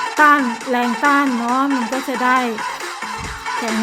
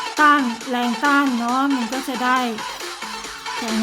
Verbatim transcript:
ต้านแรงต้านเนาะมันก็จะได้